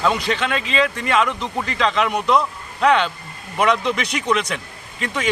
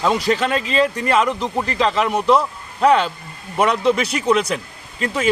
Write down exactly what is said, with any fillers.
এবং সেখানে গিয়ে তিনি আরও দু কোটি টাকার মতো হ্যাঁ বরাদ্দ বেশি করেছেন। কিন্তু